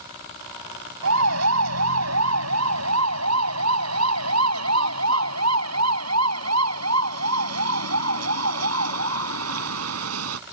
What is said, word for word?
(no speech)